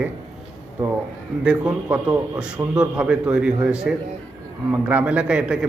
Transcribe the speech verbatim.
তো দেখুন কত সুন্দরভাবে তৈরি হয়েছে। গ্রাম এলাকায় এটাকে